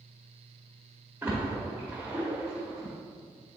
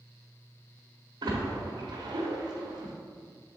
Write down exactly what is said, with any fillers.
(no speech)